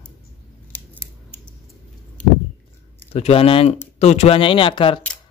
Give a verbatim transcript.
Tujuannya tujuannya ini agar